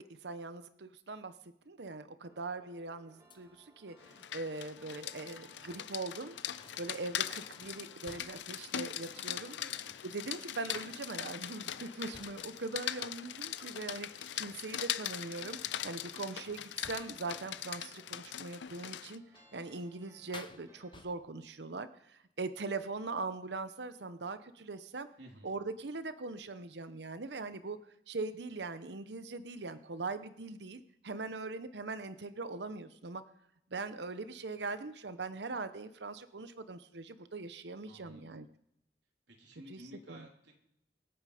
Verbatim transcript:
Sen yalnızlık duygusundan bahsettin de yani o kadar bir yalnızlık duygusu ki, eee, böyle, eee, grip oldum. Böyle evde kırk bir derece ateşle yatıyorum. E, dedim ki ben öleceğim herhâlde burada tek başıma. O kadar yalnızım ki ve hani kimseyi de tanımıyorum. Hani bir komşuya gitsem zaten Fransızca konuşamadığım için yani İngilizce, eee, çok zor konuşuyorlar. E, telefonla ambulans arasam, daha kötüleşsem Hı hı. oradakiyle de konuşamayacağım yani ve hani bu şey değil yani İngilizce değil yani kolay bir dil değil. Hemen öğrenip hemen entegre olamıyorsun ama ben öyle bir şeye geldim ki şu an ben herhâlde Fransızca konuşmadığım sürece burada yaşayamayacağım Anladım. yani. Peki şimdi Kötü günlük hissediyorum. hayatta